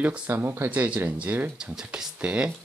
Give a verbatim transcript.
일육삼오 칼자 에지 렌즈를 장착했을 때